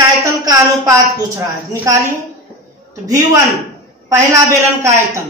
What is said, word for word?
आयतन का अनुपात पूछ रहा है, निकालिए। तो वी वन पहला बेलन का आयतन